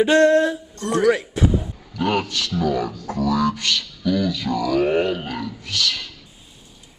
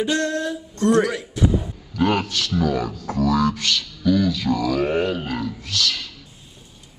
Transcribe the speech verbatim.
Grape. That's not grapes, those are olives.